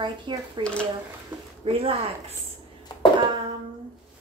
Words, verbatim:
right here for you. Relax. Um,